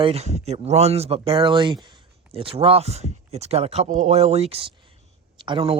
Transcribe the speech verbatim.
It runs, but barely. It's rough. It's got a couple of oil leaks. I don't know what